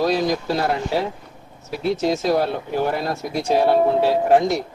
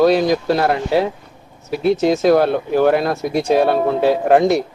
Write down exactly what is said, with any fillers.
ఏం చెప్తున్నారంటే స్విగ్గీ చేసేవాళ్ళు ఎవరైనా స్విగ్గీ చేయాలనుకుంటే రండి.